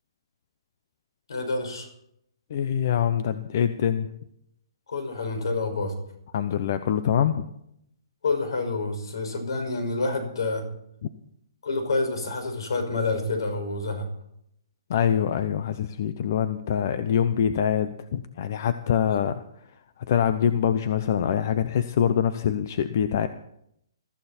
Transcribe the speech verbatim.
ايه درش. ايه يا عمدة، ايه الدنيا؟ كله حلو، انت ايه الاخبار؟ الحمد لله، كله تمام. كله حلو، بس صدقني يعني الواحد آه، كله كويس، بس حاسس بشوية ملل كده وزهق. ايوه ايوه، حاسس بيك. اللي هو انت اليوم بيتعاد يعني، حتى هتلعب جيم بابجي مثلا او اي حاجه تحس برضو نفس الشيء بيتعاد.